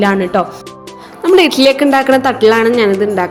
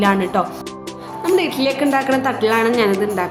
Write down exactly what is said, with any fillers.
ാണ് കേട്ടോ. നമ്മൾ ഇഡ്ഡലിയൊക്കെ ഉണ്ടാക്കുന്ന തട്ടിലാണ് ഞാനിത് ഉണ്ടാക്കുന്നത്.